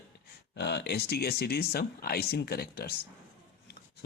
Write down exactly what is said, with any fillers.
uh, acetic acid is some icing characters.